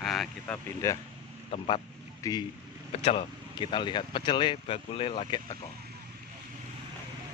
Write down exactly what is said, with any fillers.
Nah, kita pindah tempat di pecel. Kita lihat pecele bakule lagi teko.